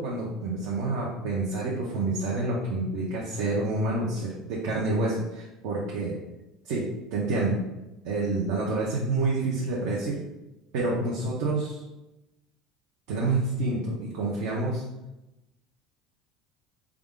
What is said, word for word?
Cuando empezamos a pensar y profundizar en lo que implica ser un humano, ser de carne y hueso, porque sí, te entiendo, el- la naturaleza es muy difícil de predecir, pero nosotros tenemos instinto y confiamos